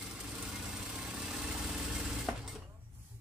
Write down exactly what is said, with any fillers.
(no speech)